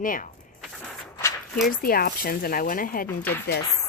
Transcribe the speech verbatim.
Now, here's the options, and I went ahead and did this